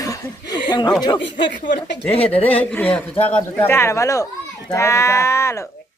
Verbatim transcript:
ยังบ่จบเด้เฮ็ดได้เฮ็ดกินเนี่ยสุชาก่อนสุชาจ้าแล้วบ่ลูกจ้าลูก